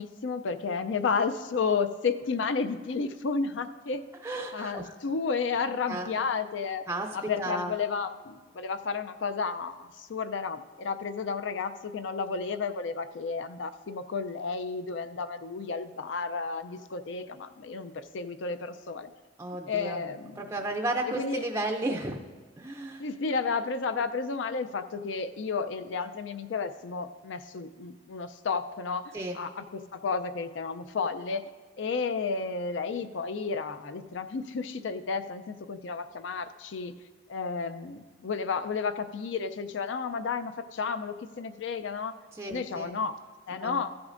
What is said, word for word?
Perché mi è valso settimane di telefonate a sue Ca arrabbiate, ma perché caspita. voleva voleva fare una cosa assurda, era era presa da un ragazzo che non la voleva e voleva che andassimo con lei dove andava lui, al bar, in discoteca, ma io non perseguito le persone. Oddio, Ehm, proprio ad arrivare a e questi quindi livelli. sì, sì, aveva preso aveva preso male il fatto che io e le altre mie amiche avessimo messo u uno stop, no, a Sì. a questa cosa che ritenevamo folle, e lei poi era letteralmente uscita di testa, nel senso continuava a chiamarci, ehm, voleva voleva capire, cioè diceva: "No, ma dai, ma facciamolo, chi se ne frega, no?" Noi Sì, diciamo: sì. "No, eh No. no."